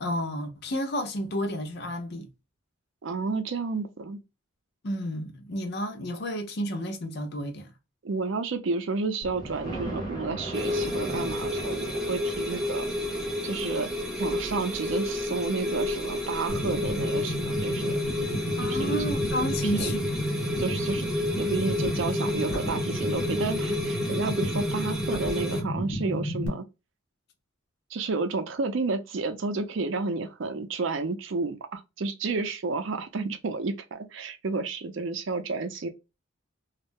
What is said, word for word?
嗯，偏好性多一点的就是 R and B。啊，这样子。嗯，你呢？你会听什么类型的比较多一点？我要是比如说是需要专注，然后比如在学习或者干嘛的时候，我会听那个，就是网上直接搜那个什么巴赫的那个什么，就是你听什么钢琴曲。偏，就是就是也不一定就交响乐和大提琴都可以，但是他人家不是说巴赫的那个好像是有什么，就是有一种特定的节奏就可以让你很专注嘛，就是据说哈，反正我一般如果是就是需要专心。